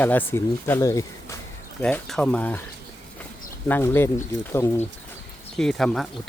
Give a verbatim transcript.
กาฬสินธุ์ก็เลยแวะเข้ามานั่งเล่นอยู่ตรงที่ธรรมอุ